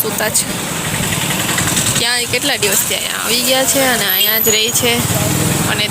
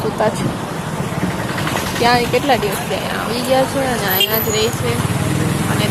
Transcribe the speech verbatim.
સૂતા છે ક્યાં કેટલા દિવસથી અહીંયા આવી ગયા છે અને અહીંયા જ રહી છે.